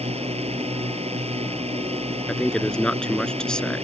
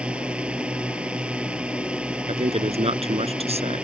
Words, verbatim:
I think it is not too much to say.